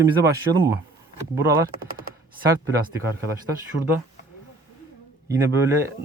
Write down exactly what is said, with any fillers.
Bize başlayalım mı? Buralar sert plastik arkadaşlar. Şurada yine böyle